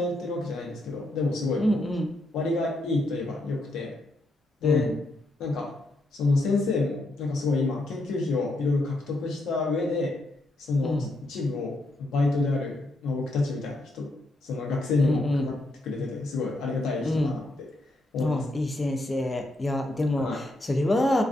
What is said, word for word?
やってるわけじゃないんですけど、でもすごい割がいいといえば良くて、で、なんかその先生もなんかすごい今研究費をいろいろ獲得した上で、その一部をバイトである、まあ、僕たちみたいな人、その学生にも配ってくれてて、すごいありがたい人だなって思います。いい先生。いやでもそれは